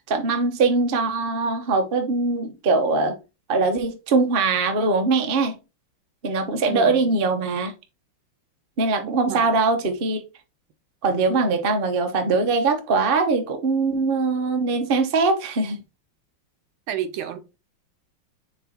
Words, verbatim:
chọn năm sinh cho hợp với kiểu ờ, gọi là gì, trung hòa với bố mẹ ấy. Thì nó cũng sẽ đỡ Ừ. đi nhiều mà, nên là cũng không sao Vâng. đâu, trừ khi còn nếu mà người ta mà kiểu phản đối gay gắt quá thì cũng ờ, nên xem xét. Tại vì kiểu